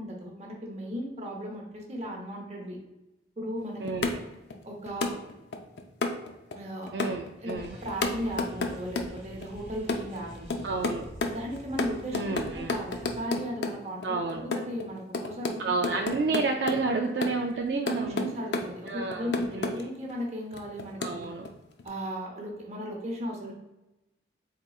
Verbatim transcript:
ఉండదు. మనకి main problem వచ్చేసి ఇలా అన్‌వాంటెడ్‌వి. ఇప్పుడు మనకి హ్మ్. ఒక ఆహ్, హ్మ్. ట్రావెలింగ్ యాప్ ఉందో, లేకపోతే ఏదో హోటల్ బుకింగ్ యాప్ ఉందో, అవును. దానికి మన లొకేషన్ హ్మ్. ఇస్తే హ్మ్. చాలు. కానీ అది మన కాంటాక్ట్ అవును. అడుగుతది, మన ఫోటోస్ అవును. అడుగుతది, అన్ని రకాలుగా అడుగుతూనే ఉంటుంది. మనం క్వెషన్స్ అడుగుతది. ఆ! సో, దీనికి హ్మ్. దీనికి మనకేం కావాలి? మనకి అవును. ఆహ్, లొకే మన లొకేషన్ అవసరం.